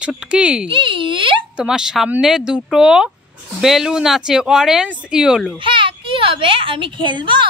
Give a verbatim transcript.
ছুটকি তোমার সামনে দুটো বেলুন আছে, অরেঞ্জ ইয়েলো। হ্যাঁ, কি হবে? আমি খেলবো।